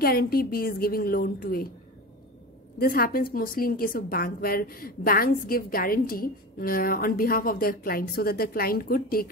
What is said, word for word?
guarantee B is giving loan to A. This happens mostly in case of bank, where banks give guarantee uh, on behalf of their client so that the client could take